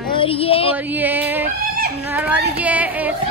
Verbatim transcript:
और ये और ये और ये एक